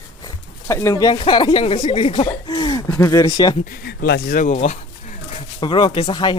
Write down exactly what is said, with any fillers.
Nang biangkara yang nasi di ko version lasi jago bo. Bro, kaisa hai